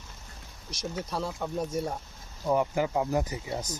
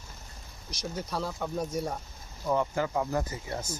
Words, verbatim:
ঈশ্বরদী থানা, পাবনা জেলা। ও, আপনারা পাবনা থেকে আসছেন।